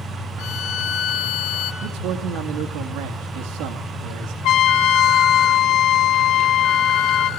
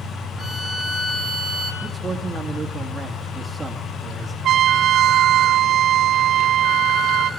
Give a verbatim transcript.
He's working on the Newcomb Ranch this summer.